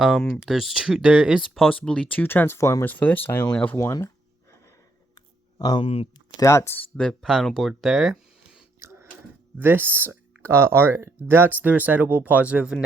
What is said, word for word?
Um, there's two. There is possibly two transformers for this. I only have one. Um, that's the panel board there. This uh, are that's the recitable positive and